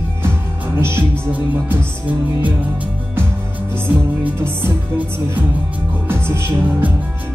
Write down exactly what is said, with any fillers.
אנשים זרים מטוס ואונייה, בזמן להתעסק בעצמך, כל עצב שעלה